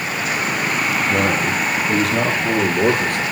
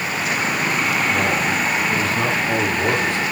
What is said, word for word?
Now, it is not polymorphism.